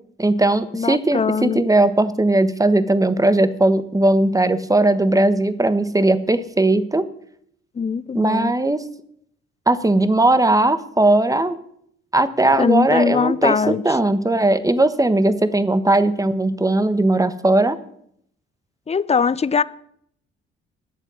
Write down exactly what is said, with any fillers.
Então, se, ti- se Bacana. tiver a oportunidade de fazer também um projeto vol- voluntário fora do Brasil, para mim seria perfeito, Muito bom. mas, assim, de morar fora, até Você não agora tem eu não penso vontade. tanto, é. E você, amiga, você tem vontade, tem algum plano de morar fora? Então, antigamente